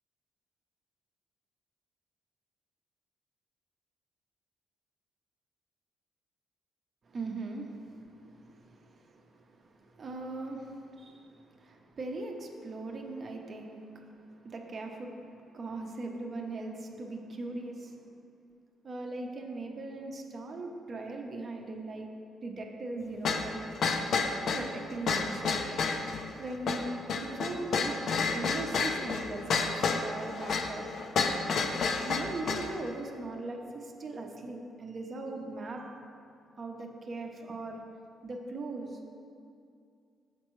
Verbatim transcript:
Uh, Very exploring, I think. The cafe cause everyone else to be curious. Uh, like in Mabel install trial behind it, like detectives, you know, protecting themselves. When so investors and themselves are back. Meanwhile, Snorlax is still asleep, and Lisa would map out the cave or the clues.